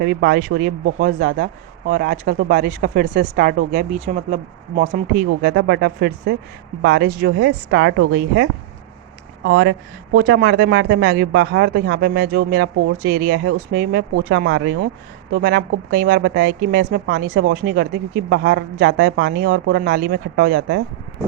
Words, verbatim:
पे भी बारिश हो रही है बहुत ज़्यादा, और आजकल तो बारिश का फिर से स्टार्ट हो गया। बीच में मतलब मौसम ठीक हो गया था, बट अब फिर से बारिश जो है स्टार्ट हो गई है। और पोछा मारते मारते मैं आ गई बाहर। तो यहाँ पे मैं जो मेरा पोर्च एरिया है उसमें भी मैं पोछा मार रही हूँ। तो मैंने आपको कई बार बताया कि मैं इसमें पानी से वॉश नहीं करती, क्योंकि बाहर जाता है पानी और पूरा नाली में इकट्ठा हो जाता है।